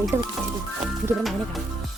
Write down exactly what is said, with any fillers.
പൈസ വെച്ച് എനിക്ക് ഇവിടെ മകനെ കാണാം.